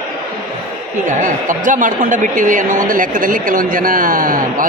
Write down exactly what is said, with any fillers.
ಈಗ ಕಬ್ಜಾ ಮಾಡ್ಕೊಂಡ ಬಿಟ್ಟಿವಿ ಅನ್ನೋ ಒಂದು ಲೆಕ್ಕದಲ್ಲಿ ಕೆಲವೊಂದು ಜನ